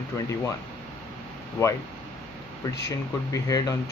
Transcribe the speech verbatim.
twenty-one. While petition could be heard on